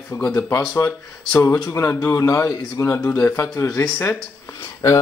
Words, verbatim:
forgot the password. So what you're gonna do now is you're gonna do the factory reset. Uh,